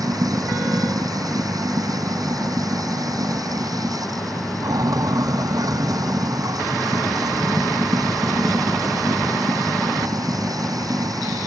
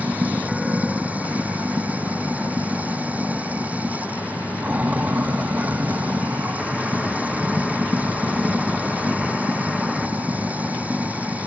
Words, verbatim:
(no speech)